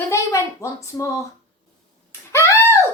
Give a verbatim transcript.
But they went once more.